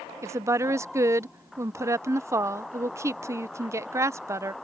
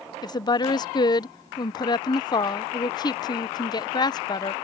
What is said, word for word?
If the butter is good when put up in the fall, it will keep till you can get grass butter